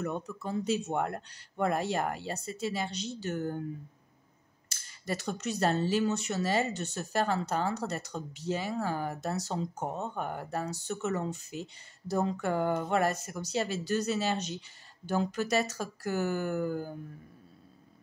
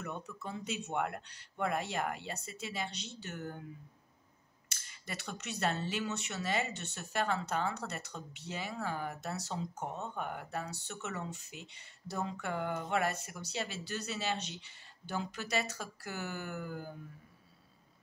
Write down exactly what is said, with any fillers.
enveloppe, qu'on dévoile. Voilà, il y a, il y a cette énergie de... d'être plus dans l'émotionnel, de se faire entendre, d'être bien euh, dans son corps, euh, dans ce que l'on fait. Donc euh, voilà, c'est comme s'il y avait deux énergies. Donc peut-être que